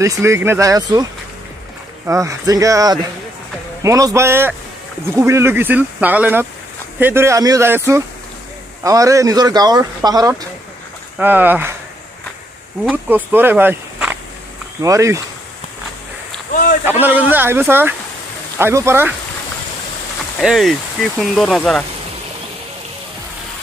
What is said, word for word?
লৈ কিনে যাই আছো যেনেকা মনোজ ভাইয়ে জুকুবিলি লৈ গৈছিল নাগালেণ্ডত সেইদৰে আমিও যাই আছো আমাৰ নিজৰ গাঁৱৰ পাহাৰত বহুত কষ্টৰে ভাই নোৱাৰি আপোনালোকে যদি আহিব চা আহিব পাৰা এই কি সুন্দৰ নজাৰা